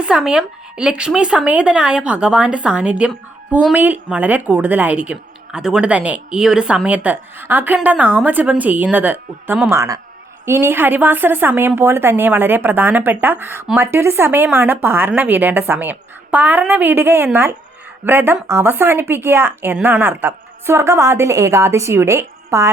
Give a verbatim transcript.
സമയം ലക്ഷ്മി സമേതനായ ഭഗവാന്റെ സാന്നിധ്യം ഭൂമിയിൽ വളരെ കൂടുതലായിരിക്കും. അതുകൊണ്ട് തന്നെ ഈ ഒരു സമയത്ത് അഖണ്ഡ നാമജപം ചെയ്യുന്നത് ഉത്തമമാണ്. ഇനി ഹരിവാസര സമയം പോലെ തന്നെ വളരെ പ്രധാനപ്പെട്ട മറ്റൊരു സമയമാണ് പാരണ വീടേണ്ട സമയം. പാരണ വീടുക എന്നാൽ വ്രതം അവസാനിപ്പിക്കുക എന്നാണ് അർത്ഥം. സ്വർഗവാതിൽ ഏകാദശിയുടെ